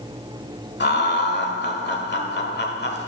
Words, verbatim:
(no speech)